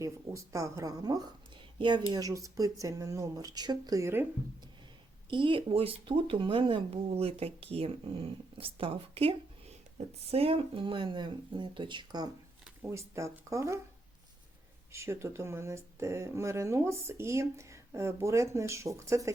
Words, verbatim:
у ста грамах. Я в'яжу спицями номер чотири. І ось тут у мене були такі вставки. Це у мене ниточка ось така. Що тут у мене? Меринос і буретний шовк. Це